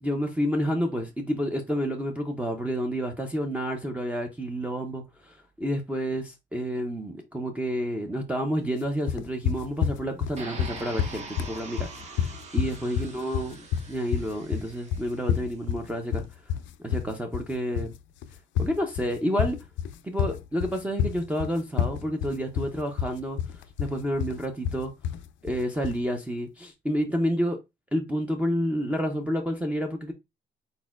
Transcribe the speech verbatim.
yo me fui manejando pues, y tipo, esto también es lo que me preocupaba, porque dónde iba a estacionar, seguro había quilombo, y después em, como que nos estábamos yendo hacia el centro, dijimos, vamos a pasar por la costanera, aunque sea para ver gente, tipo, para mirar, y después dije, no, ni ahí luego, entonces me di una vuelta y vinimos nomás otra vez hacia acá, hacia casa, porque, porque no sé, igual, tipo, lo que pasó es que yo estaba cansado, porque todo el día estuve trabajando, después me dormí un ratito, eh, salí así, y me, también yo, el punto por la razón por la cual salí era porque